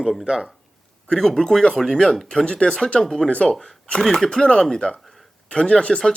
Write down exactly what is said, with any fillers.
겁니다. 그리고 물고기가 걸리면 견지대 설장 부분에서 줄이 이렇게 풀려나갑니다. 견지낚시의 설